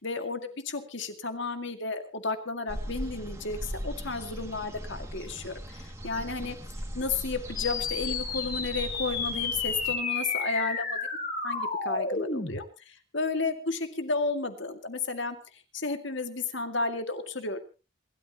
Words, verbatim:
ve orada birçok kişi tamamıyla odaklanarak beni dinleyecekse o tarz durumlarda kaygı yaşıyorum. Yani, hani, nasıl yapacağım, işte, elimi kolumu nereye koymalıyım, ses tonumu nasıl ayarlamalıyım falan gibi kaygılar oluyor. Böyle, bu şekilde olmadığında mesela, işte, hepimiz bir sandalyede oturuyoruz.